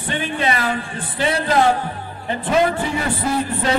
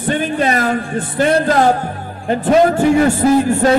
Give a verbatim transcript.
Sitting down, to stand up and turn to your seat and say,